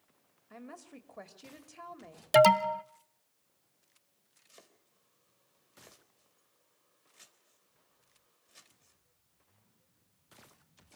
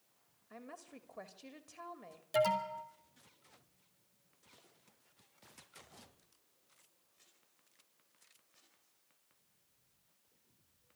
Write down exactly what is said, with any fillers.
I must request you to tell me.